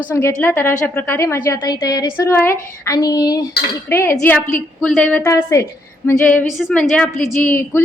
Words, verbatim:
बसून घेतला. तर अशा प्रकारे माझी आता ही तयारी सुरू आहे. आणि इकडे जी आपली कुलदैवता असेल, म्हणजे विशेष म्हणजे आपली जी कुल